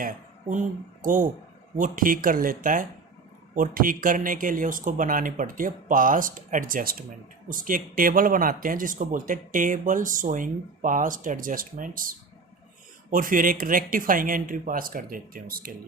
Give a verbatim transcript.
है उनको वो ठीक कर लेता है, और ठीक करने के लिए उसको बनानी पड़ती है पास्ट एडजस्टमेंट। उसकी एक टेबल बनाते हैं जिसको बोलते हैं टेबल शोइंग पास्ट एडजस्टमेंट्स, और फिर एक रेक्टिफाइंग एंट्री पास कर देते हैं उसके लिए।